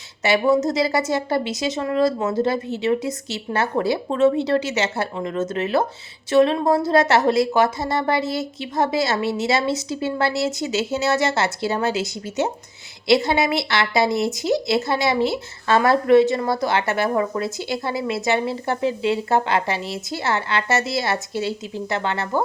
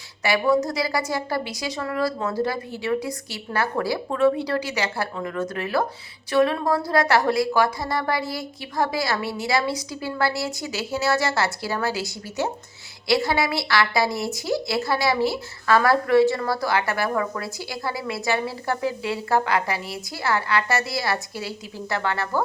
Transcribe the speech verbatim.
তাই বন্ধুদের কাছে একটা বিশেষ অনুরোধ, বন্ধুরা ভিডিওটি স্কিপ না করে পুরো ভিডিওটি দেখার অনুরোধ রইল। চলুন বন্ধুরা তাহলে কথা না বাড়িয়ে কিভাবে আমি নিরামিষ টিফিন বানিয়েছি দেখে নেওয়া যাক আজকের আমার রেসিপিতে। এখানে আমি আটা নিয়েছি, এখানে আমি আমার প্রয়োজন মতো আটা ব্যবহার করেছি। এখানে মেজারমেন্ট কাপের দেড় কাপ আটা নিয়েছি আর আটা দিয়ে আজকের এই টিফিনটা বানাবো।